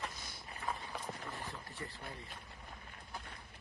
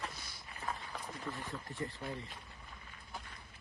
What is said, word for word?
Itu bisa tiga expiry.